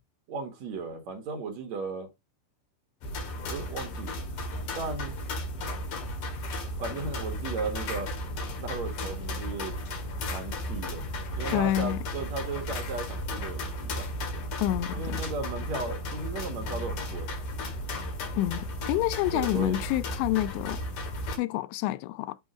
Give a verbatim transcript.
忘记了，反正我记得，诶，忘记了，但反正我记得那个那个球迷是蛮气的，因为大家就他就是大家想去这个比赛，嗯，因为那个门票其实那个门票都很贵。嗯，哎，那像这样你们去看那个推广赛的话，